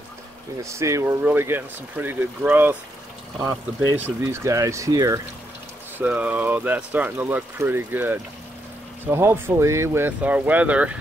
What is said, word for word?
You can see we're really getting some pretty good growth off the base of these guys here. So that's starting to look pretty good. So hopefully with our weather